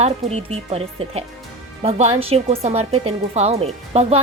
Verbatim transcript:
केदारपुरी द्वीप पर स्थित है। भगवान शिव को समर्पित इन गुफाओं में भगवान